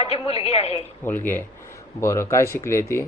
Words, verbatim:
माझी मुलगी आहे. मुलगी आहे. बरं, काय शिकली ती?